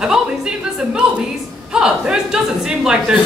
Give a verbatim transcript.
I've only seen this in movies. Huh, there doesn't seem like there's